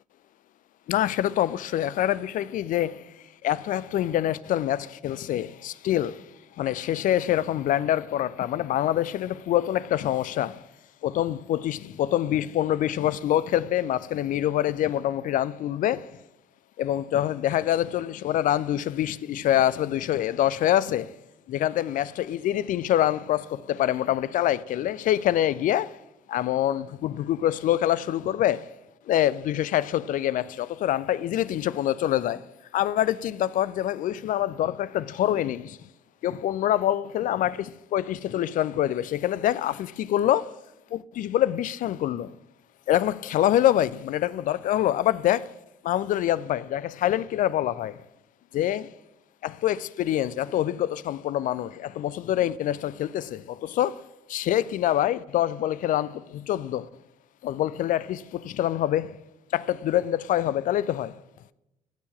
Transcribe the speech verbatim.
না, সেটা তো অবশ্যই। এখন একটা বিষয় কি যে এত এত ইন্টারন্যাশনাল ম্যাচ খেলছে, স্টিল মানে শেষে এসে এরকম ব্ল্যান্ডার করাটা মানে বাংলাদেশের এটা পুরাতন একটা সমস্যা। প্রথম পঁচিশ প্রথম বিশ পনেরো বিশ ওভার স্লো খেলবে, মাঝখানে মিড ওভারে যে মোটামুটি রান তুলবে, এবং যখন দেখা গেল চল্লিশ ওভারে রান দুইশো বিশ তিরিশ হয়ে আসবে, দুইশো দশ হয়ে আছে, যেখান থেকে ম্যাচটা ইজিলি তিনশো রান ক্রস করতে পারে মোটামুটি চালাই খেললে, সেইখানে গিয়ে এমন ঢুকুর ঢুকুর করে স্লো খেলা শুরু করবে, দুইশো ষাট সত্তরে গিয়ে ম্যাচ, অথচ রানটা ইজিলি তিনশো পনেরো চলে যায়। আমার চিন্তা কর যে ভাই ওই সময় আমার দরকার একটা ঝড়ো ইনিংস, কেউ পনেরোটা বল খেললে আমার অ্যাটলিস্ট পঁয়ত্রিশটা চল্লিশ রান করে দেবে। সেখানে দেখ আফিফ কী করলো, পঁচিশ বলে বিশ রান করলো। এটা কোনো খেলা হলো ভাই? মানে এটা কোনো দরকার হলো? আবার দেখ মাহমুদুল রিয়াদ ভাই, যাকে সাইলেন্ট কিলার বলা হয়, যে এত এক্সপিরিয়েন্স এত অভিজ্ঞতা সম্পন্ন মানুষ, এত বছর ধরে ইন্টারন্যাশনাল খেলতেছে, অথচ সে কিনা ভাই দশ বলে খেলে রান করতেছে চোদ্দো। দশ বল খেললে অ্যাটলিস্ট পঁচিশটা রান হবে, চারটা দুটা তিনটা ছয় হবে, তাহলেই তো হয়।